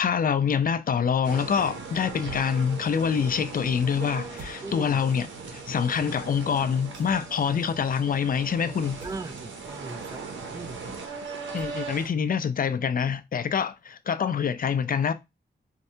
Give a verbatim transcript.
ถ้าเรามีอำนาจต่อรองแล้วก็ได้เป็นการเขาเรียกว่ารีเช็คตัวเองด้วยว่าตัวเราเนี่ยสำคัญกับองค์กรมากพอที่เขาจะล้างไว้ไหมใช่ไหมคุณอืมวิธีนี้น่าสนใจเหมือนกันนะแต่ก็ก็ต้องเผื่อใจเหมือนกันนะ